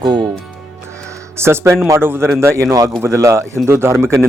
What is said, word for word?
Suspend ಮಾಡುವುದರಿಂದ ಏನೂ ಆಗುವುದಿಲ್ಲ. ಹಿಂದೂ ಧಾರ್ಮಿಕ